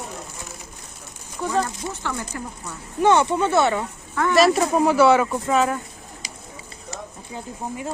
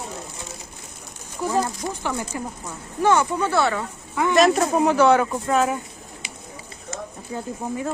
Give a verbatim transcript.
Scusa? Una busta mettiamo qua. No, pomodoro. Ah, dentro pomodoro comprare. Ho tirato i pomodori.